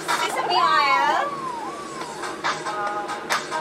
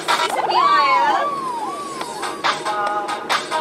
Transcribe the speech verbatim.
Bisa B I L?